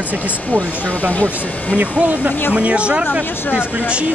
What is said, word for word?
Всякие споры, что там в офисе мне холодно, мне, мне холодно, жарко, мне жарко, ты включи.